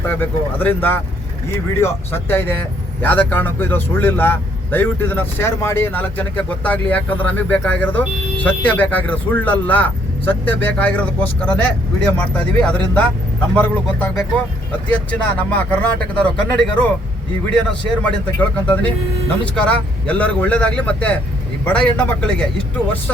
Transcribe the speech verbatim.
ತಗೋಬೇಕು. ಅದರಿಂದ ಈ ವಿಡಿಯೋ ಸತ್ಯ ಇದೆ, ಯಾವುದೇ ಕಾರಣಕ್ಕೂ ಇದು ಸುಳ್ಳಿಲ್ಲ. ದಯವಿಟ್ಟು ಇದನ್ನು ಶೇರ್ ಮಾಡಿ, ನಾಲ್ಕು ಜನಕ್ಕೆ ಗೊತ್ತಾಗಲಿ. ಯಾಕಂದ್ರೆ ನಮಗೆ ಬೇಕಾಗಿರೋದು ಸತ್ಯ ಬೇಕಾಗಿರೋದು, ಸುಳ್ಳಲ್ಲ. ಸತ್ಯ ಬೇಕಾಗಿರೋದಕ್ಕೋಸ್ಕರನೇ ವಿಡಿಯೋ ಮಾಡ್ತಾ ಇದ್ದೀವಿ. ಅದರಿಂದ ನಂಬರ್ಗಳು ಗೊತ್ತಾಗಬೇಕು. ಅತಿ ಹೆಚ್ಚಿನ ನಮ್ಮ ಕರ್ನಾಟಕದವರು ಕನ್ನಡಿಗರು ಈ ವಿಡಿಯೋನ ಶೇರ್ ಮಾಡಿ ಅಂತ ಕೇಳ್ಕೊಂತ ಇದೀನಿ. ನಮಸ್ಕಾರ, ಎಲ್ಲರಿಗೂ ಒಳ್ಳೇದಾಗಲಿ. ಮತ್ತು ಈ ಬಡ ಹೆಣ್ಣು ಮಕ್ಕಳಿಗೆ ಇಷ್ಟು ವರ್ಷ